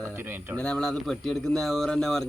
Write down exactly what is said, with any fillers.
നമ്മളത് പെട്ടിയെടുക്കുന്ന ഓർ തന്നെ പറഞ്ഞു.